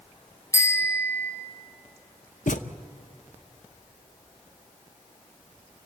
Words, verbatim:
(no speech)